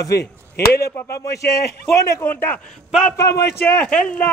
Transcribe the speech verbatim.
Et le papa mon cher, on est content. Papa mon cher, elle là.